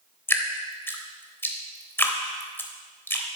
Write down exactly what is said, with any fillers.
(no speech)